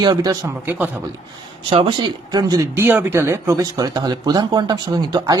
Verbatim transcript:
Orbital সম্পর্কে কথা বলি। সর্বশেষ ইলেকট্রন যদি ডি অরবিটালে প্রবেশ করে তাহলে প্রধান কোয়ান্টাম সংখ্যা কিন্তু আগে